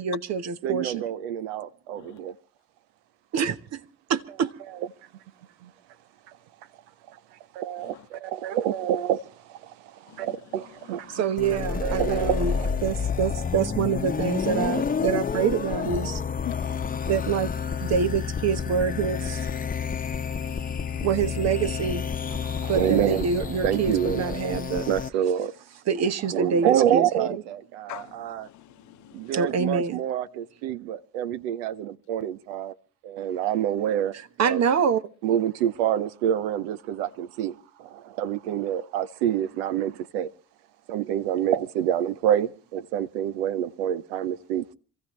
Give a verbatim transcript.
your children's Signal portion. Go in and out over here. So yeah, I, um, that's that's that's one of the things that I that I prayed about is that like David's kids were his were his legacy, but Amen. That your, your kids you. Would not have the the, the issues that David's kids had. I, I, there's oh, much more I can speak, but everything has an appointed time, and I'm aware. I know moving too far in the spirit realm just because I can see. Everything that I see is not meant to say. Some things I'm meant to sit down and pray, and some things wait an appointed time to speak.